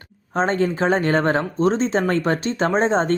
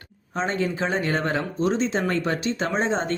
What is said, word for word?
அணையின் கள நிலவரம், உறுதித்தன்மை பற்றி தமிழக அதிகாரிகள்